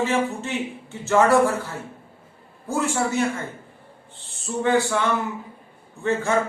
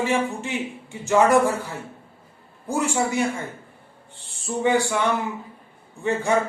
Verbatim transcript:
सर्दियां फूटी कि जाड़ों भर खाई, पूरी सर्दियां खाई। सुबह शाम वे घर